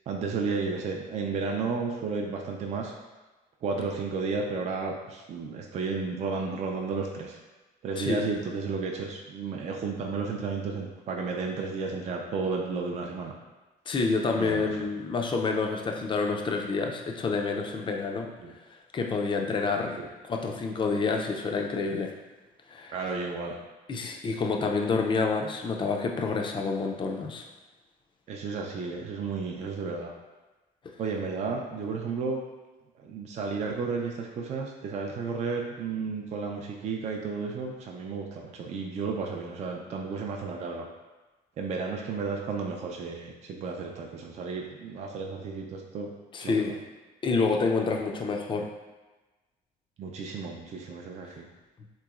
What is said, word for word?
Antes solía ir, ese- en verano suelo ir bastante más, cuatro o cinco días, pero ahora pues, mm, estoy en, rodan- rondando los tres. Tres días y Sí, entonces lo que he hecho es mm, eh, juntarme los entrenamientos en- para que me den tres días entrenar todo de- lo de una semana. sí, yo Y hago eso. también más o menos estoy haciendo ahora unos tres días. Echo de menos en verano que podía entrenar cuatro o cinco días y eso era increíble. Claro, yo igual. Y, s- y como también dormía más, notaba que progresaba un montón más. Eso es así, eso es muy, eso es de verdad. Oye, en verdad, yo por ejemplo, salir a correr y estas cosas, te sales a correr mm, con la musiquica y todo eso, o sea, a mí me gusta mucho y yo lo paso bien, o sea, tampoco se me hace una carga. En verano es que en verdad es cuando mejor se, se puede hacer estas cosas, salir a hacer ejercicio y todo esto, la pepa. Sí, y luego te encuentras mucho mejor. Muchísimo, muchísimo, eso es así.